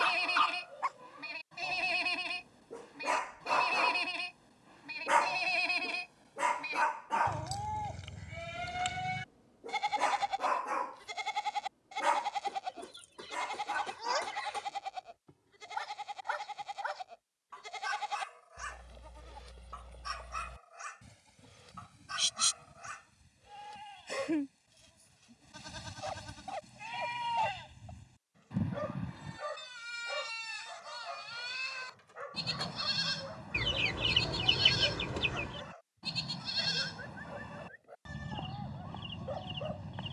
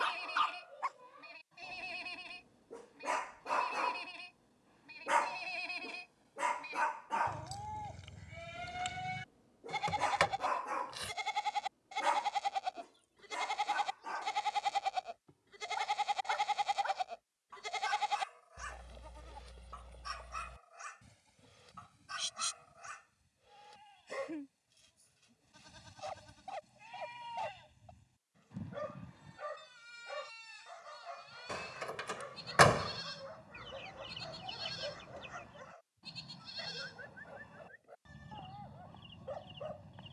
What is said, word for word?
(no speech)